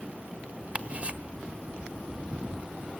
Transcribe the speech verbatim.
(no speech)